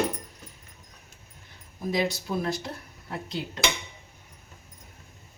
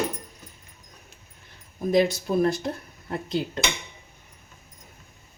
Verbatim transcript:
ಒಂದೆರಡು ಸ್ಪೂನಷ್ಟು ಅಕ್ಕಿ ಹಿಟ್ಟು,